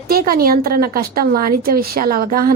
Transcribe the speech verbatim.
ప్రత్యేక నియంత్రణ కష్టం, వాణిజ్య విషయాల అవగాహన